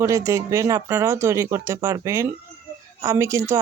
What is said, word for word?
করে দেখবেন, আপনারাও তৈরি করতে পারবেন। আমি কিন্তু